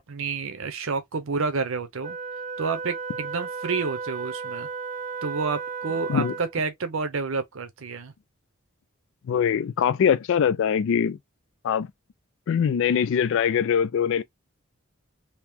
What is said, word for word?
अपनी शौक को पूरा कर रहे होते हो, तो आप एक एकदम फ्री होते हो उसमें। तो वो आपको हम्म, आपका कैरेक्टर बहुत डेवलप करती है। वही काफी अच्छा रहता है कि आप नई नई चीजें ट्राई कर रहे होते हो, नई